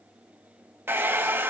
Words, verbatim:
(no speech)